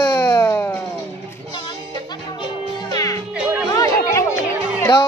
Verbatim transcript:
đâu